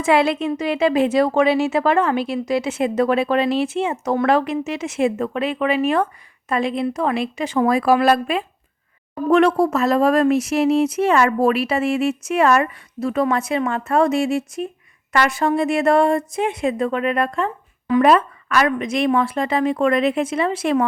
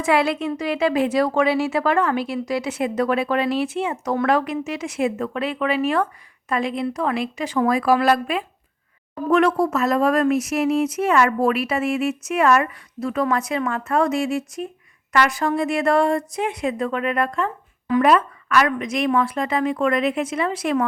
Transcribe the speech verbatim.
চাইলে কিন্তু এটা ভেজেও করে নিতে পারো, আমি কিন্তু এটা সেদ্ধ করে করে নিয়েছি। আর তোমরাও কিন্তু এটা সেদ্ধ করেই করে নিও, তাহলে কিন্তু অনেকটা সময় কম লাগবে। সবগুলো খুব ভালোভাবে মিশিয়ে নিয়েছি আর বড়িটা দিয়ে দিচ্ছি আর দুটো মাছের মাথাও দিয়ে দিচ্ছি। তার সঙ্গে দিয়ে দেওয়া হচ্ছে সেদ্ধ করে রাখা আমরা আর যেই মশলাটা আমি করে রেখেছিলাম সেই